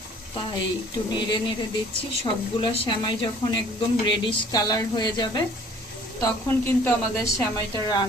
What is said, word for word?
তাই একটু নেড়ে নেড়ে দিচ্ছি। সবগুলো সেমাই যখন একদম রেডিশ কালার হয়ে যাবে তখন কিন্তু আমাদের সেমাইটা